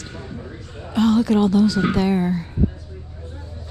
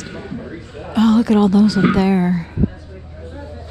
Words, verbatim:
Oh, look at all those up there.